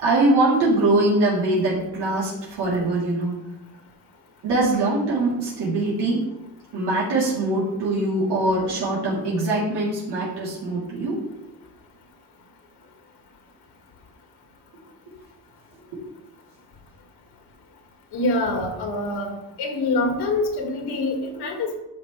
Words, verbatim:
I want to grow in a way that lasts forever, you know. Does long term stability matters more to you or short term excitements matters more to you? Yeah, uh, in long term stability, it matters